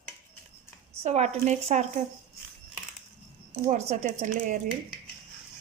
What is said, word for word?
असं वाटून एकसारखं वरचं त्याचं लेअर येईल.